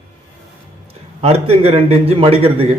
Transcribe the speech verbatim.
அடுத்து இங்கே ரெண்டு இன்ச்சு மடிக்கிறதுக்கு